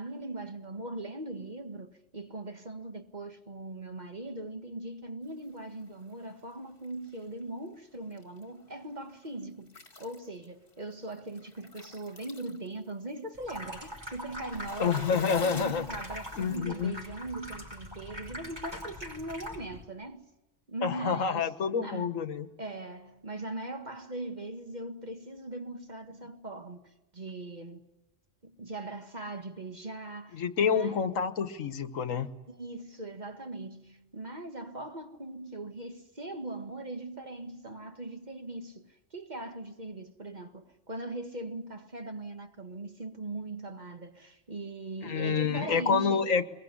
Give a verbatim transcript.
A minha linguagem do amor, lendo o livro e conversando depois com o meu marido, eu entendi que a minha linguagem do amor, a forma com que eu demonstro o meu amor é com toque físico. Ou seja, eu sou aquele tipo de pessoa bem grudenta, não sei se você lembra, super carinhosa, ficar abraçando e beijando o tempo inteiro. De vez em quando eu preciso do meu momento, né? Mas, Todo na, mundo, né? é, mas na maior parte das vezes eu preciso demonstrar dessa forma, de, de abraçar, de beijar, De ter um mas contato físico, né? isso, exatamente. Mas a forma com que eu recebo amor é diferente, são atos de serviço. O que que é ato de serviço? Por exemplo, quando eu recebo um café da manhã na cama, eu me sinto muito amada. E é Hum, é quando diferente. é,